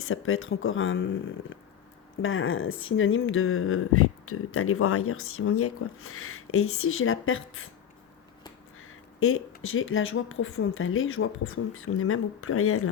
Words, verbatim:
ça peut être encore un, ben, un synonyme de, de, d'aller voir ailleurs si on y est, quoi. Et ici, j'ai la perte. Et j'ai la joie profonde, enfin les joies profondes, puisqu'on est même au pluriel.